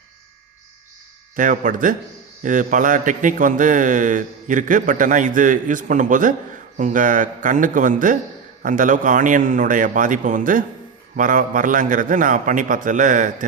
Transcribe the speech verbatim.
தேவைப்படுது. இது பல டெக்னிக் வந்து இருக்குது. பட் ஆனால் இது யூஸ் பண்ணும்போது உங்கள் கண்ணுக்கு வந்து அந்தளவுக்கு ஆனியனுடைய பாதிப்பு வந்து வர வரலாங்கிறது நான் பண்ணி பார்த்ததில்